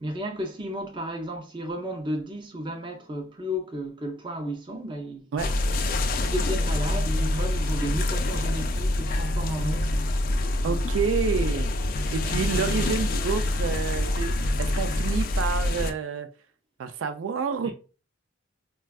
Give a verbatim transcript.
Mais rien que s'ils montent, par exemple, s'ils remontent de dix ou vingt mètres plus haut que, que le point où ils sont, ben ils, ouais. ils deviennent malades, ils, ils ont des mutations génétiques, ils se transforment en monstres. Ok. Et puis l'origine du groupe, euh, est-ce qu'on finit par, euh, par savoir?